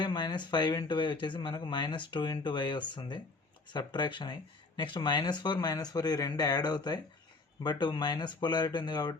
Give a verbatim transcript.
Minus five into why వచ్చేసి మనకు minus two into why వస్తుంది సబ్ట్రాక్షన్ అయ్యి. Next minus four minus four ఈ రెండు యాడ్ అవుతాయి, బట్ మైనస్ పోలారిటీ ఉంది కాబట్టి